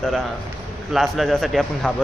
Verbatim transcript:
तर क्लासला जासाठी आपण घाबर